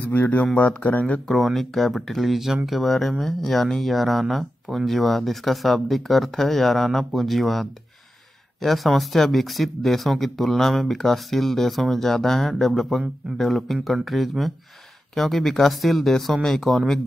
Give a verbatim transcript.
इस वीडियो में बात करेंगे क्रोनिक कैपिटलिज्म के बारे में, यानी याराना पूंजीवाद। इसका शाब्दिक अर्थ है याराना पूंजीवाद। यह समस्या विकसित देशों की तुलना में विकासशील देशों में ज़्यादा है, डेवलपिंग डेवलपिंग कंट्रीज में, क्योंकि विकासशील देशों में इकोनॉमिक